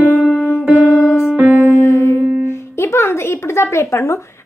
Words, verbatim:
இப்போ வந்து இப்படி தான் ப்ளே பண்ணணும்.